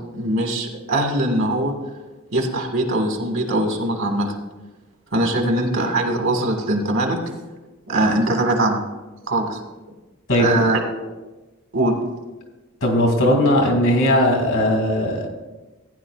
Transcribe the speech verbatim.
مش أهل إن هو يفتح بيت أو يصوم بيت أو يصومك عامة. فأنا شايف إن أنت حاجة وصلت لأنت مالك، آه أنت تبعد عنها خالص. طيب آه قول. طب لو افترضنا ان هي آه